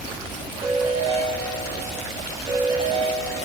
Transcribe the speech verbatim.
(no speech)